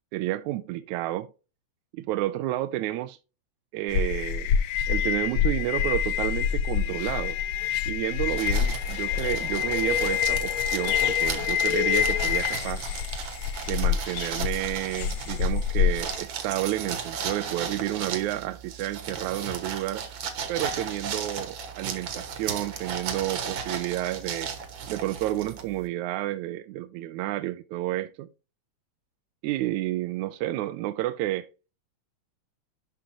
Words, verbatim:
sería complicado. Y por el otro lado tenemos eh, el tener mucho dinero pero totalmente controlado. Y viéndolo bien, yo, cre yo me iría por esta opción porque yo creería que sería capaz de mantenerme, digamos que estable en el sentido de poder vivir una vida así sea encerrado en algún lugar, pero teniendo alimentación, teniendo posibilidades de, de pronto algunas comodidades de, de los millonarios y todo esto. Y no sé, no, no creo que